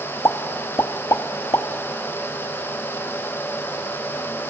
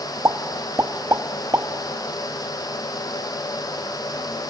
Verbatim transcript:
(no speech)